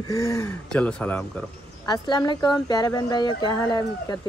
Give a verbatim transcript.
चलो सलाम करो। अस्सलाम वालेकुम प्यारे बहन भाइयों, क्या हाल है? उम्मीद करती